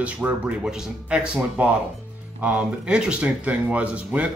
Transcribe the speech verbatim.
this rare breed, which is an excellent bottle. Um, the interesting thing was is when